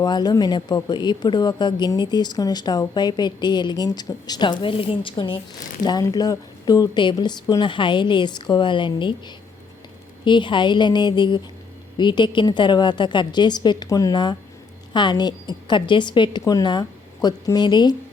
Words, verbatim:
ఆవాలు, మినపప్పు. ఇప్పుడు ఒక గిన్నె తీసుకుని స్టవ్ పై పెట్టి వెలిగించు స్టవ్ వెలిగించుకుని దాంట్లో టూ టేబుల్ స్పూన్ ఆయిల్ వేసుకోవాలండి. ఈ ఆయిల్ అనేది వీటెక్కిన తర్వాత కట్ చేసి పెట్టుకున్న ఆని కట్ చేసి పెట్టుకున్న కొత్తిమీర,